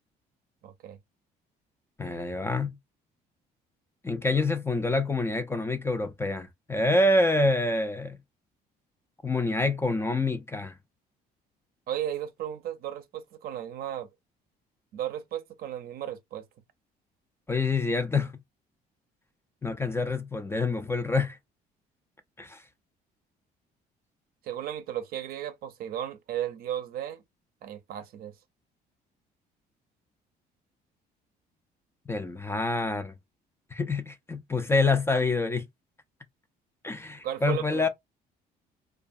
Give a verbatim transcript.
Ok. A ver, ahí va. ¿En qué año se fundó la Comunidad Económica Europea? ¡Eh! Comunidad Económica. Oye, hay dos preguntas, dos respuestas con la misma, dos respuestas con la misma respuesta. Oye, sí es cierto. No alcancé a responder, me fue el re. Según la mitología griega, Poseidón era el dios de... Está bien fácil eso. Del mar. Puse la sabiduría. ¿Cuál fue ¿Cuál la fue la